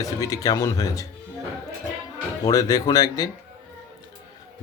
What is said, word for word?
রেসিপিটি কেমন হয়েছে করে দেখুন একদিন।